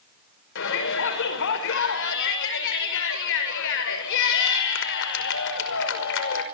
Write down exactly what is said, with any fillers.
(no speech)